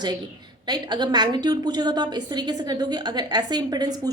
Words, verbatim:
जाएगी, राइट। अगर मैग्नीट्यूड पूछेगा तो आप इस तरीके से कर दोगे, अगर ऐसे इम्पिडेंस